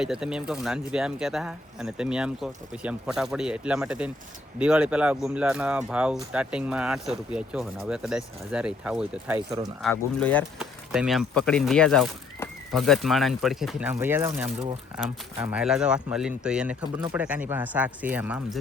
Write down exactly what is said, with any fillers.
તો તમે એમ કહો નાનજીભાઈ આમ કહેતા હા અને તમે આમ કહો તો પછી આમ ખોટા પડીએ. એટલા માટે થઈને દિવાળી પહેલાં ગુમલાનો ભાવ સ્ટાર્ટિંગમાં આઠસો રૂપિયા છો ને હવે કદાચ હજારે થવો હોય તો થાય કરો ને. આ ગુમલો યાર તમે આમ પકડીને વ્યા જાઓ ભગત માણાની પડખેથી આમ વયા જાઓ ને આમ જુઓ આમ આમ હાલા જાઓ હાથમાં લઈને તો એને ખબર ન પડે કે આની પાસે શાક છે આમ આમ